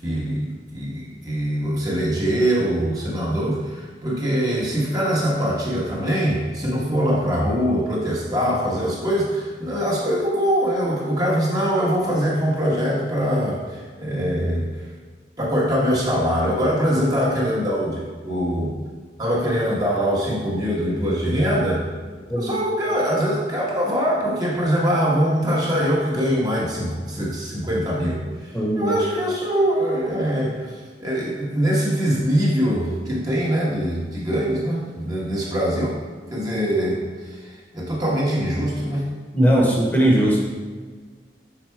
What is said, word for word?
que, que, que você elegeu, os senadores, porque se ficar nessa apatia também, se não for lá para a rua protestar, fazer as coisas, as coisas não vão. Eu, o cara fala assim, não, eu vou fazer aqui um projeto para é, para cortar meu salário. Agora, por exemplo, estava querendo dar o, estava querendo dar lá os cinco mil do imposto de renda, eu só não quero, às vezes não quero aprovar, porque, por exemplo, ah, vamos taxar eu que ganho mais de cinquenta mil. Eu acho que isso é, é, nesse desnível que tem, né, de, de ganhos, né, nesse Brasil, quer dizer, é totalmente injusto, né? Não, super injusto.